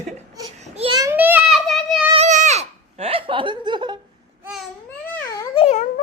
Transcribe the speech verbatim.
എന്തിനാ?